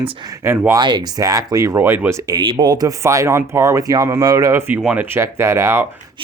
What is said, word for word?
and why exactly Royd was able to fight on par with Yamamoto. If you want to check that out,